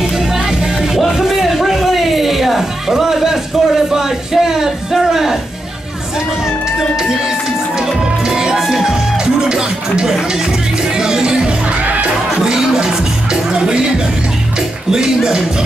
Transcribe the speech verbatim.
Welcome in, Brinley, live escorted by Chad Zarat. Do the rock away. Lean back, lean back, lean back.